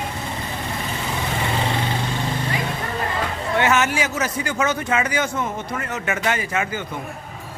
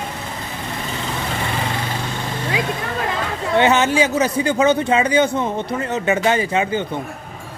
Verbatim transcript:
Harley अगू रस्सी तो फड़ो तू छड़ दियो उसों उथों डरदा जे छड़ दियो उथों